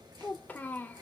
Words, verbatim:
Super.